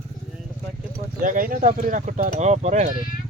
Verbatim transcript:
Ya kayaknya tak pernah aku taruh. Oh, pore hari.